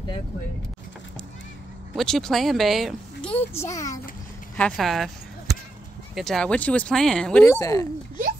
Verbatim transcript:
That quick. What you playing, babe? Good job. High five. Good job. What you was playing? What Ooh, is that? This